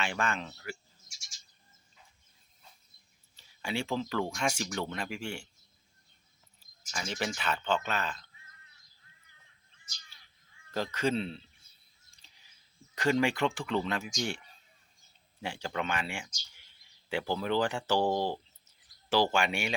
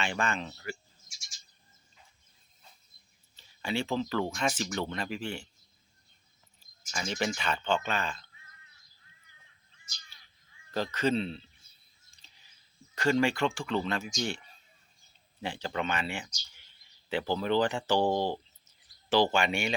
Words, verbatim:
อะไรบ้างอันนี้ผมปลูกห้าสิบหลุมนะพี่พี่อันนี้เป็นถาดเพาะกล้าก็ขึ้นขึ้นไม่ครบทุกหลุมนะพี่พี่เนี่ยจะประมาณนี้แต่ผมไม่รู้ว่าถ้าโตโตกว่านี้